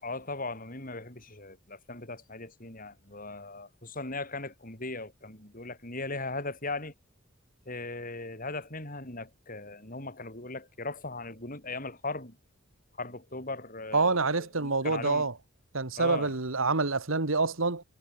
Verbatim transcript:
اه طبعا، ومين ما بيحبش الافلام بتاع اسماعيل ياسين يعني، خصوصا ان هي كانت كوميديه، وكان بيقول لك ان هي ليها هدف يعني. آه، الهدف منها انك آه، ان هم كانوا بيقول لك يرفه عن الجنود ايام الحرب، حرب اكتوبر. اه، انا آه، عرفت كان الموضوع ده. عليهم. اه كان سبب اه ال- عمل الافلام دي اصلا